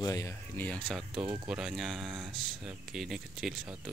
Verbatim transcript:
dua ya. Ini yang satu ukurannya segini kecil satu.